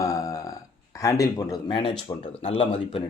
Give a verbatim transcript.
handle பண்ணுறது, manage பண்ணுறது, நல்ல மதிப்பெண்